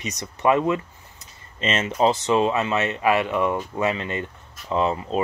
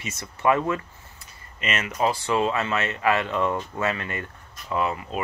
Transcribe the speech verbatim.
piece of plywood, and also I might add a laminate um, or